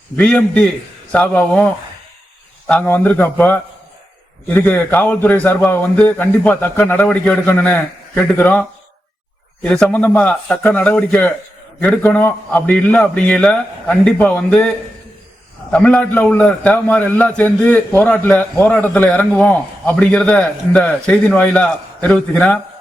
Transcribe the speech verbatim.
BMT சார்பாகவும் நாங்கள் வந்திருக்கோம். இப்போ இதுக்கு காவல்துறை சார்பாக வந்து கண்டிப்பாக தக்க நடவடிக்கை எடுக்கணும்னு கேட்டுக்கிறோம். இது சம்பந்தமா தக்க நடவடிக்கை எடுக்கணும். அப்படி இல்லை அப்படிங்கல கண்டிப்பாக வந்து தமிழ்நாட்டில் உள்ள தேவமார் எல்லாம் சேர்ந்து போராட்டத்தில் போராட்டத்தில் இறங்குவோம் அப்படிங்கிறத இந்த செய்தியின் வாயிலா தெரிவித்துக்கிறேன்.